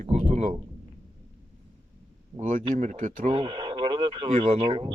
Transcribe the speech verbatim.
Колтунов. Владимир, Петров, Иванов.